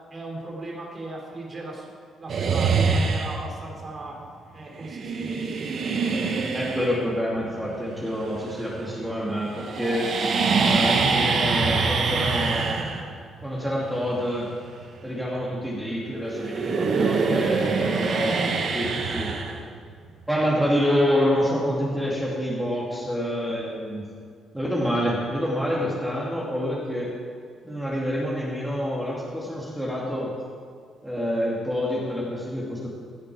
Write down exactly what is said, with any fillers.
è un problema che affligge la, la Ferrari in maniera abbastanza eh, consistente. È quello il problema, infatti, anch'io non so se la pensi come me, perché eh, quando c'era Todd rigavano tutti i diritti, adesso parlano tra di loro, non sono contenti delle scelte di box, eh, lo vedo male, lo vedo male quest'anno, ho paura che non arriveremo nemmeno, l'anno scorso hanno sfiorato eh, il podio per le classifiche, questo